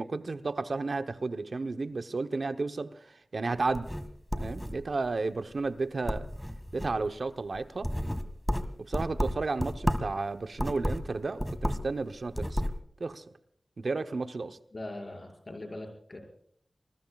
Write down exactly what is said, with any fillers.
ما كنتش متوقع بصراحه انها هتاخد الشامبيونز ليج، بس قلت انها هتوصل يعني هتعدي فاهم. لقيتها برشلونه اديتها اديتها على وشها وطلعتها. وبصراحه كنت بتفرج على الماتش بتاع برشلونه والانتر ده وكنت مستني برشلونه تخسر تخسر. انت ايه رايك في الماتش ده اصلا؟ ده خلي بالك